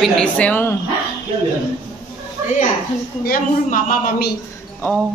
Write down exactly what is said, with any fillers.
Pindiseong. Iya, dia mulu mama mami. Oh.